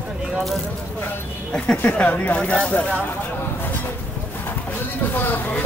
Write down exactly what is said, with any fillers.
అది కాదు